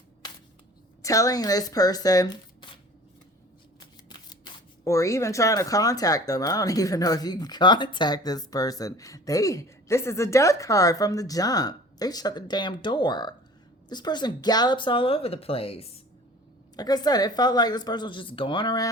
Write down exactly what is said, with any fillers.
telling this person, or even trying to contact them. I don't even know if you can contact this person. They, this is a death card from the jump. They shut the damn door. This person gallops all over the place. Like I said, it felt like this person was just going around.